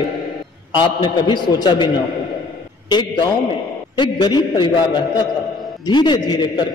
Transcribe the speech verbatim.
आपने कभी सोचा भी ना होगा। एक गांव में एक गरीब परिवार रहता था। धीरे धीरे कर